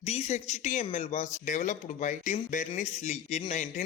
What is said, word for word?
This H T M L was developed by Tim Berners-Lee in nineteen